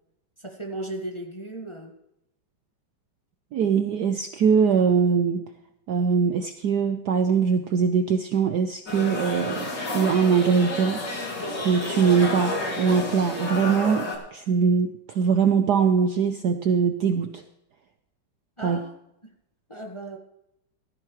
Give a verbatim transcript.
Ça fait manger des légumes. Et est-ce que, euh, euh, est-ce que, par exemple, je vais te poser des questions, est-ce que, euh, il y a un ingrédient que tu n'aimes pas ou un plat, vraiment, tu ne peux vraiment pas en manger, ça te dégoûte? Par- Ah, ah bah.